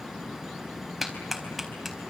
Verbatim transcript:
(no speech)